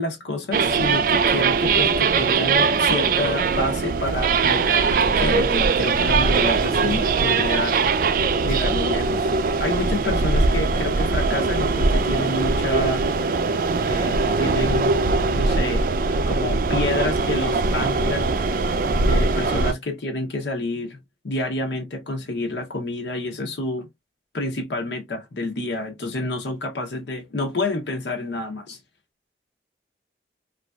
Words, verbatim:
las cosas, sino que quiero que pues que tengan cierta base para lograr lo que quiero, porque quiero que la mayoría sí podría llegar muy lejos. Hay muchas personas que creo que fracasan ¿no? porque tienen mucha, eh, tienen, no sé, como piedras que los anclan, eh, personas que tienen que salir diariamente a conseguir la comida y esa es su principal meta del día, entonces no son capaces de, no pueden pensar en nada más.